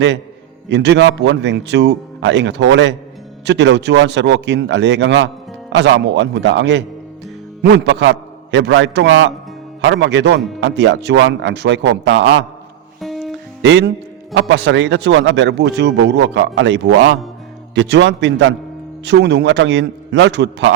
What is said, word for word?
ne indringa puan veng chu a enga thole chutilo chuan sarokin alenga nga azamo an huda ange mun pakhat hebrai tonga Harmagedon antia chuan an shuai khom ta a in apasari da chuan aberbu chu boruaka alei bua ti chuan pindan chung nung atangin nal thut pha